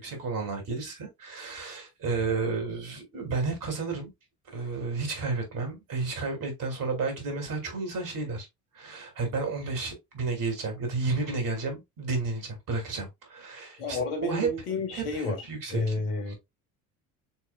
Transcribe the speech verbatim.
yüksek olanlar gelirse eee, ben hep kazanırım. Eee, hiç kaybetmem. E, hiç kaybetmedikten sonra belki de mesela çoğu insan şey der. Hani ben on beş bine geleceğim ya da yirmi bine geleceğim, dinleneceğim, bırakacağım. Ya İşte orada o benim hep bildiğim hep şey hep var. yüksek. Ee,